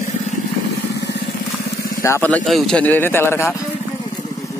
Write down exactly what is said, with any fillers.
Dapat lagi, oh hujan ini teler kak.